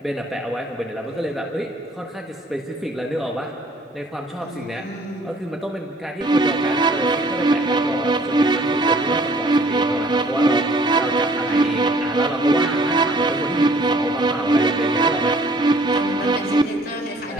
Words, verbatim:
เบนแปะเอาไว้ของเบนเนี่ยมันก็เลยแบบเอ้ยค่อนข้างจะสเปซิฟิกแล้วนึกออกปะในความชอบสิ่งนี้ก็คือมันต้องเป็นการที่คนเดียวกันก็เลยแปะตัวส่วนที่มันมีคนร่วมกับความจริงเพราะว่าเราเราจะอะไรเองนะแล้วเราก็ว่าถ้าเป็นคนที่อยู่เขาเปล่าๆอะไรแบบนี้ก็แบบมันเป็นซิกเนเจอร์คล้ายๆ